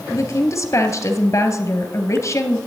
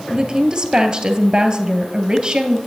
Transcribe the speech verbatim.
The king dispatched as ambassador a rich young